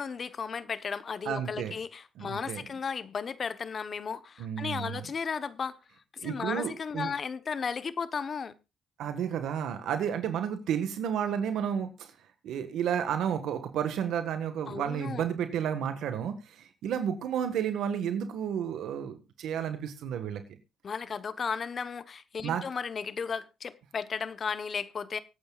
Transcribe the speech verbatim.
ఉంది కామెంట్ పెట్టడం. అది అంతే. ఒకళ్ళకి అంతే. మానసికంగా ఇబ్బంది పెడుతున్నామేమో అనే హ్మ్. ఆలోచనే రాదబ్బా! అసలు ఇప్పుడు ఈ మానసికంగా ఎంత నలిగిపోతామో. అదే కదా! అదే అంటే మనకు తెలిసిన వాళ్ళనే మనం ఇ ఇలా అనం. ఒక ఒక పరుషంగా గాని, ఒక వాళ్ళని అవును. ఇబ్బంది పెట్టేలాగా మాట్లాడం. ఇలా ముక్కు మొహం తెలియని వాళ్ళని ఎందుకు ఆహ్, చేయాలనిపిస్తుందో వీళ్ళకి? వాళ్ళకదొక ఆనందము. ఏంటో నాకు మరి నెగెటివ్‌గా చెప్ పెట్టడం కానీ, లేకపోతే